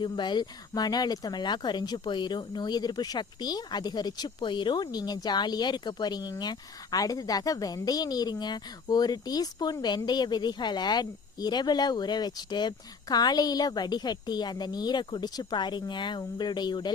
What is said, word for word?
இருமல், மன அழுத்தம் எல்லாம் குறைஞ்சு போயிடும். நோய் எதிர்ப்பு சக்தி அதிகரிச்சு போயிடும். நீங்க ஜாலியா இருக்க போறீங்க. அடுத்ததாக வெந்தய நீருங்க. ஒரு டீஸ்பூன் வெந்தய விதைகளை இரவுல உற வச்சுட்டு காலையில வடிகட்டி அந்த நீரை குடிச்சு பாருங்க. உங்களுடைய உடல்